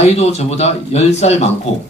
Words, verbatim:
나이도 저보다 열 살 많고